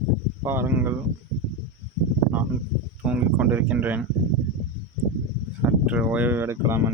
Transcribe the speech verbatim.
பாருங்கள், நான் தூங்கிக் கொண்டிருக்கின்றேன். சற்று ஓய்வு எடுக்கலாம்.